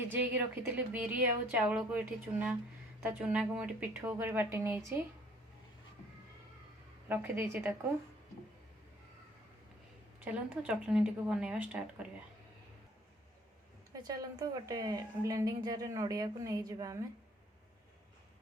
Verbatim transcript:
भिजेकी रखी बिरी आ चाउल को ये चूना ता चूना को मुझे पिठो कर बाटी नहीं रखीदे चलतु चटनी टी बनवा स्टार्ट करवा। चलतु गोटे ब्लेंडिंग जार नड़िया को नहीं जावा आमे